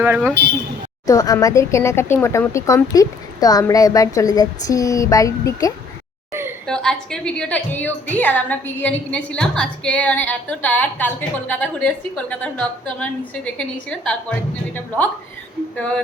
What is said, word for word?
পারবো। তো আমাদের কেনাকাটি মোটামুটি কমপ্লিট, তো আমরা এবার চলে যাচ্ছি বাড়ির দিকে। তো আজকের ভিডিওটা এই অবধি। আর আমরা বিরিয়ানি কিনেছিলাম আজকে, মানে এত টায়ার্ড, কালকে কলকাতা ঘুরে এসেছি, কলকাতার ব্লগ তো আমরা নিশ্চয়ই দেখে নিয়েছিলাম, তারপরের দিনের এটা ব্লগ। তো